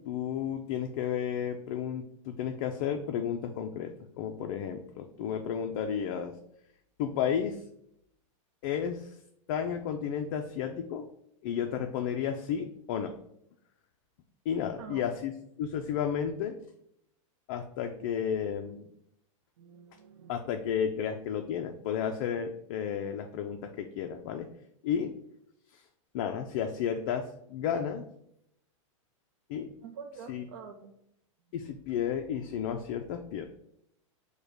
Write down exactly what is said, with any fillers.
Tú tienes que ver pregun- tú tienes que hacer preguntas concretas, como por ejemplo, tú me preguntarías, ¿tu país está en el continente asiático? Y yo te respondería sí o no. Y nada, y Ah, así sucesivamente hasta que, hasta que creas que lo tienes. Puedes hacer eh, las preguntas que quieras, ¿vale? Y nada, si aciertas, ganas. Y un punto. si, Ok. y si, pier- y si no aciertas, pierdes.